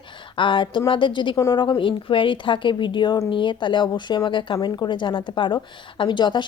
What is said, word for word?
আর তোমাদের যদি কোনো রকম ইনকোয়ারি থাকে ভিডিও নিয়ে তাহলে অবশ্যই আমাকে কমেন্ট করে জানাতে পারো, আমি যথা